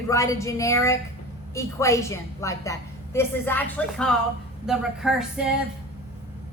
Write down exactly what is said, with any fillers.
Write a generic equation like that. This is actually called the recursive